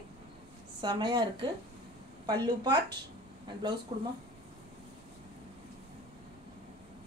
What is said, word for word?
செமையாக இருக்குது. பல்லு பார்ட் அண்ட் ப்ளவுஸ் கொடுமா.